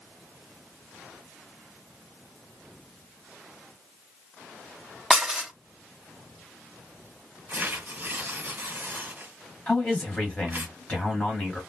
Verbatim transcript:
How is everything down on the earth?